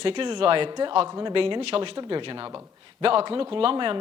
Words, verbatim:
sekiz yüz ayette aklını, beynini çalıştır diyor Cenab-ı Allah. Ve aklını kullanmayanlar